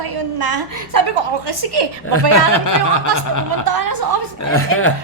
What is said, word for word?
Ayun na. Sabi ko, okay, sige. Babayaran ko yung angkas. Pumunta ka na sa office.